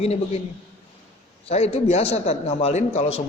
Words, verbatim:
Gini begini. Saya itu biasa ngamalin kalau